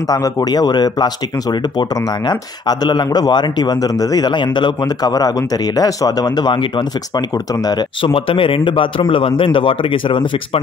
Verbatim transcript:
தாங்கக்கூடிய ஒரு பிளாஸ்டிக்னு சொல்லிட்டு போட்டிருந்தாங்க. அதுலலாம் கூட வாரண்டி வந்திருந்தது. இதெல்லாம் எந்த அளவுக்கு வந்து கவர் ஆகும்னு தெரியல. ஸோ அதை வந்து வாங்கிட்டு வந்து ஃபிக்ஸ் பண்ணி கொடுத்துருந்தாரு. ஸோ மொத்தமே ரெண்டு பாத்ரூம்ல வந்து இந்த வாட்டர் கீசர் வந்து ஃபிக்ஸ் பண்ண